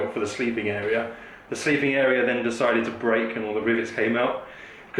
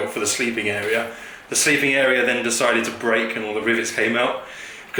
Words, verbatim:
for the sleeping area. The sleeping area then decided to break and all the rivets came out.